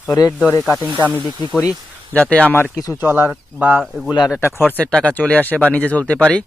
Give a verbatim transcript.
Rate দরে কাটিংটা আমি বিক্রি করি, যাতে আমার কিছু চলার বা এগুলার একটা খরচের টাকা চলে আসে বা নিজে চলতে পারি।